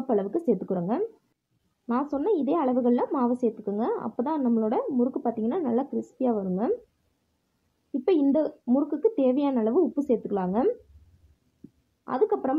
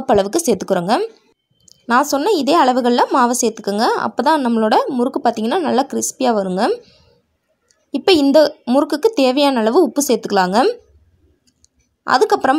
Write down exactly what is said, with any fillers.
Cup அளவுக்கு சேர்த்துக்கிறோங்க. நான் சொன்ன இதே அளவுகளில் மாவை சேர்த்துக்கோங்க. அப்போ தான் நம்மளோட முறுக்கு பார்த்திங்கன்னா நல்லா கிறிஸ்பியாக வருங்க. இப்போ இந்த முறுக்குக்கு தேவையான அளவு உப்பு சேர்த்துக்கலாங்க. அதுக்கப்புறம்